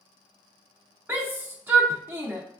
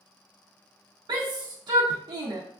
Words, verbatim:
Mister Peanut.